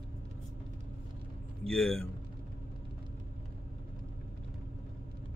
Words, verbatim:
Yeah.